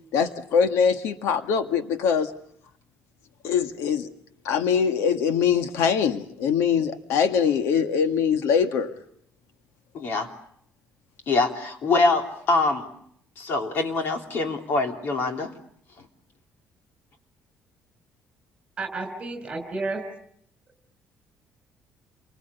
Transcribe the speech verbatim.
That's the first name she popped up with because is is I mean it, it means pain. It means agony. It, it means labor. Yeah, yeah. Well, um, so anyone else, Kim or Yolanda? I, I think I guess